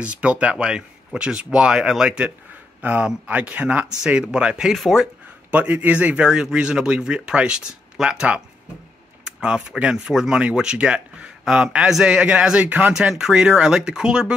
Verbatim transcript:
is built that way, which is why I liked it. Um, I cannot say what I paid for it, but it is a very reasonably re priced laptop. Uh, again, for the money, what you get. Um, as a again as a content creator, I like the Cooler Boost.